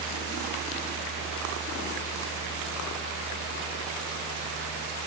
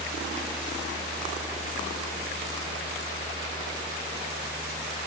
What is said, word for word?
(no speech)